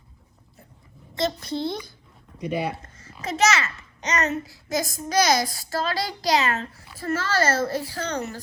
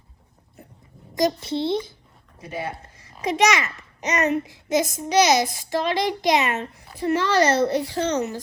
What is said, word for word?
Get P. Cadet. Cadet. And this list started down. Tomorrow is home.